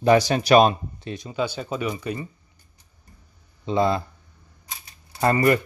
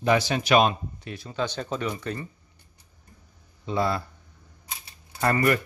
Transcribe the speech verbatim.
đài sen tròn thì chúng ta sẽ có đường kính là hai mươi.